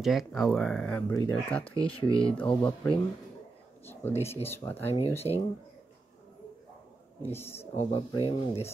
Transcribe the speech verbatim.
Inject our breeder catfish with Ovaprim. So this is what I'm using. This Ovaprim, this